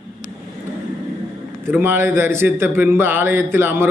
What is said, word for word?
திருமாலை தரிசித்த பின்பு ஆலயத்தில் அமரும்